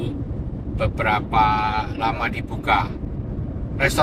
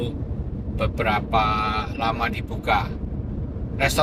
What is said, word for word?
beberapa lama dibuka. Restoran